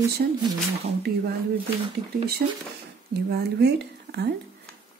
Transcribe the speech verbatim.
You know how to evaluate the integration. Evaluate and